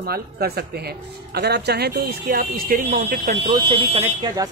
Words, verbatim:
इस्तेमाल कर सकते हैं। अगर आप चाहें तो इसके आप स्टीयरिंग माउंटेड कंट्रोल से भी कनेक्ट किया जा